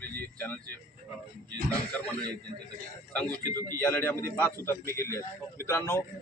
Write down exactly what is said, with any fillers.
जे चॅनलचे जे जाणकार मंडळी आहेत त्यांच्यासाठी सांगू इच्छितो की या लढ्यामध्ये पाच हुतात्मे गेले आहेत. मित्रांनो,